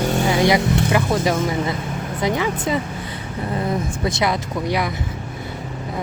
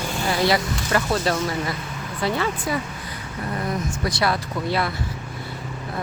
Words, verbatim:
Як проходить у мене заняття, спочатку я